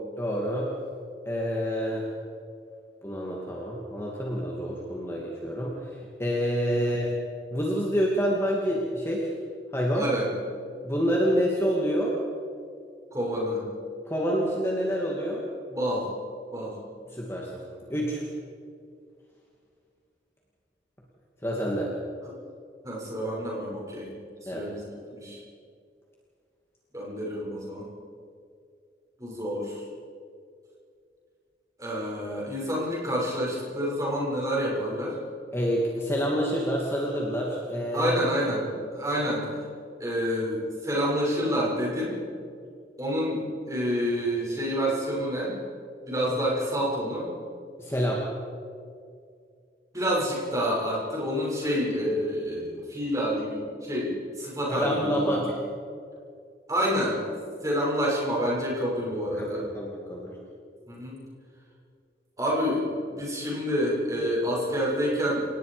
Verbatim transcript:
Doğru. Eee, bunu anlatamam. Anlatırım da zor. Bunu da geçiyorum. Eee, vız vız diye öten hangi şey, hayvan? Evet. Bunların nesi oluyor? Kovanı. Kovanın içinde neler oluyor? Bal. Bal. Süpersin. üç. Sıra sende. Ha, sıra bende mi? Okey. Evet. Süremiz bitmiş. Gönderiyorum o zaman. Bu zor. Ee, insanlar ilk karşılaştıkları zaman neler yaparlar? Ee, selamlaşırlar, sarılırlar. Ee... Aynen aynen. Aynen. Ee, selamlaşırlar dedin. Onun ee, şey versiyonu ne? Biraz daha kısalt onu. Selam. Birazcık daha arttır. Onun şey ee, fiil hali, şey sıfat hali. Selamlamak. Aynen. Selamlaşma bence kabul bu arada. Kabul kabul. Hı hı. Abi biz şimdi e, askerdeyken